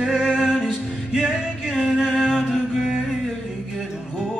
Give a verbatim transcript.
And he's yanking out the gray, getting home.